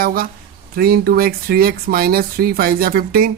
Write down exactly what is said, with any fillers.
होगा three into x three x minus three five या fifteen,